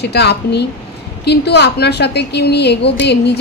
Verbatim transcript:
সেটা আপনি, কিন্তু আপনার সাথে কি উনি এগোবেন, নিজে